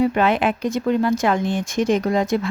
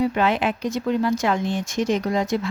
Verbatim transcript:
আমি প্রায় এক কেজি পরিমাণ চাল নিয়েছি রেগুলার যে